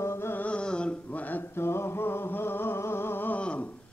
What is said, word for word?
والطعام